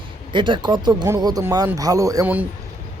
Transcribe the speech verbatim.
এটা কত গুণগত মান ভালো এমন